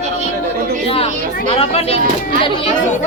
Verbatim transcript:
Harapan nih.